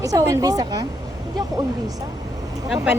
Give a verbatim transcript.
Ikaw on visa ka? Hindi ako on visa. Ang